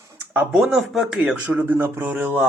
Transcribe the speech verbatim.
Або навпаки, якщо людина прорила